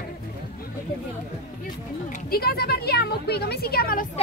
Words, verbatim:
Di cosa parliamo qui? Come si chiama lo stand?